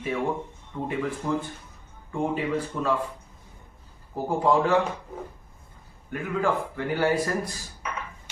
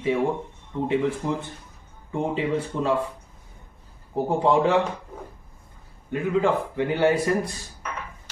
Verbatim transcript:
two tablespoons, two tablespoons of cocoa powder, little bit of vanilla essence,